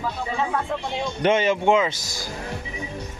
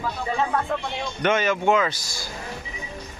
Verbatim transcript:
Doy, of course.